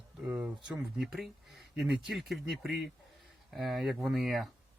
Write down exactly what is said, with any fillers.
в цьому в Дніпрі, і не тільки в Дніпрі, як вони